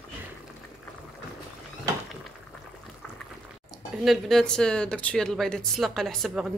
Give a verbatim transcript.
هنا البنات درت شويه د البيض يتسلق على حسب